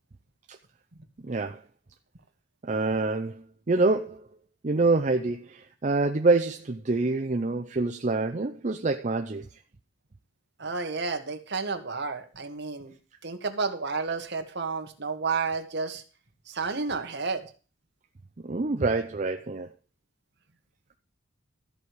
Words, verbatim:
Yeah. And you know, you know, Heidi, uh, devices today, you know, feels like you know, feels like magic. Oh yeah, they kind of are. I mean, think about wireless headphones, no wires, just sound in our head. Mm, right, right, yeah.